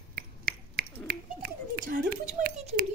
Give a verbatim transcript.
झाडे पूछ माहिती थोडी